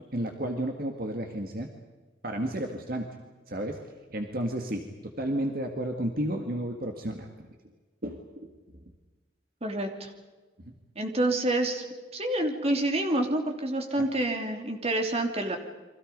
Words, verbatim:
en la cual yo no tengo poder de agencia, para mí sería frustrante, ¿sabes? Entonces sí, totalmente de acuerdo contigo, yo me voy por opción A. Correcto. Entonces, sí, coincidimos, ¿no? Porque es bastante interesante la,